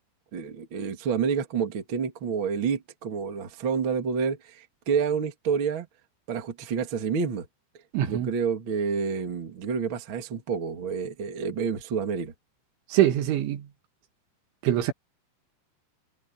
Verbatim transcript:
Eh, eh, Sudamérica es como que tienen como elite, como la fronda de poder, crea una historia para justificarse a sí misma. Yo Ujú. creo que, yo creo que pasa eso un poco eh, eh, en Sudamérica. Sí, sí, sí, y que lo sé.